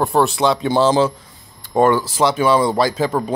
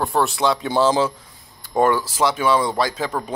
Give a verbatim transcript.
prefer Slap Your Mama or Slap Your Mama with white pepper blend.